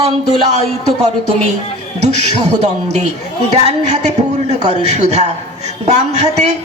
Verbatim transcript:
দোলায়িত করো তুমি দুঃসহ দ্বন্দ্বে, ডান হাতে পূর্ণ করো সুধা, বাম হাতে